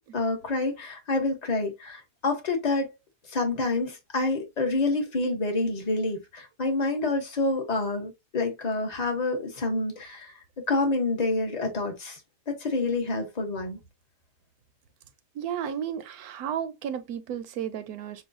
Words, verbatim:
uh, cry, I will cry. After that, sometimes I really feel very relief. My mind also uh, like uh, have a, some calm in their uh, thoughts. That's a really helpful one. Yeah, I mean, how can a people say that, you know,